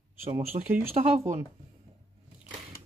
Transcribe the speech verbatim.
It's almost like I used to have one.